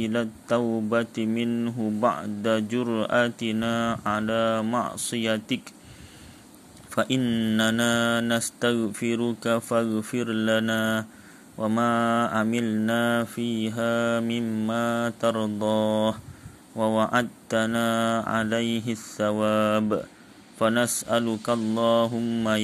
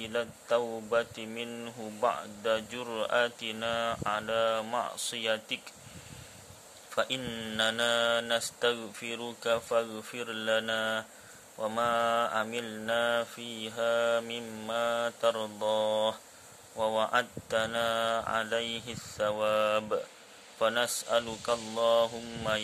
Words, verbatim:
إلى التوبة منه بعد جرأتنا على معصيتك فإننا نستغفرك فاغفر لنا وما عملنا فيها مما ترضاه ووعدتنا عليه الثواب فنسألك اللهم